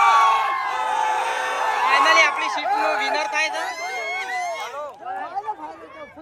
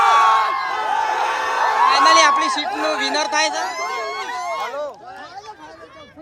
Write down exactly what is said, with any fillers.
Finally આપણી સીટનું winner થાય છે.